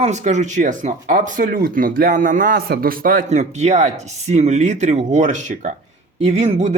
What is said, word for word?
Вам скажу чесно, абсолютно для ананаса достатньо п'ять-сім літрів горщика. І він буде